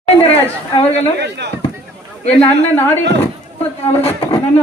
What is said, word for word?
அவர்களும் என் அண்ணன் ஆடி அவர்கள்